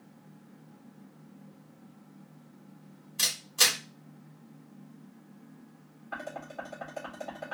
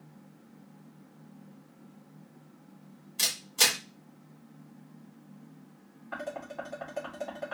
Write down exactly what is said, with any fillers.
(no speech)